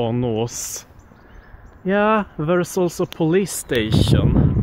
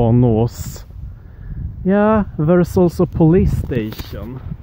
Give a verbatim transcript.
Ånås. Yeah, there's also police station.